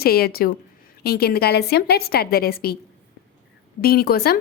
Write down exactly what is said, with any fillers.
చేయొచ్చు. ఇంకెందుకు ఆలస్యం, లెట్స్ స్టార్ట్ ద రెసిపీ. దీనికోసం